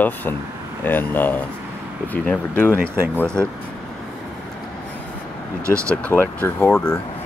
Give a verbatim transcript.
stuff, and and uh, if you never do anything with it, you're just a collector hoarder.